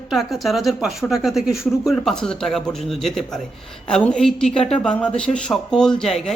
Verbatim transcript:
টাকা চার হাজার পাঁচশো টাকা থেকে শুরু করে পাঁচ হাজার টাকা পর্যন্ত যেতে পারে এবং এই টিকাটা বাংলাদেশের সকল জায়গায়